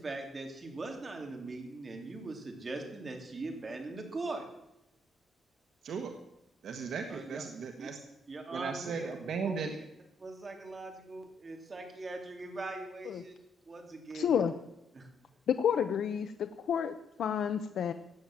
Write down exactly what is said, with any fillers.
fact that she was not in the meeting and you were suggesting that she abandoned the court. Sure. That's exactly, okay. that's, that, that's, Your when I say abandoned. For psychological and psychiatric evaluation, once again. Sure. The court agrees. The court finds that